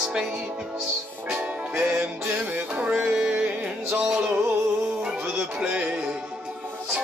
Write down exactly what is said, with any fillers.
space. Pandemic reigns all over the place.